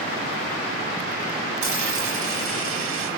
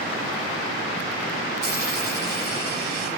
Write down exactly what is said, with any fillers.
(no speech)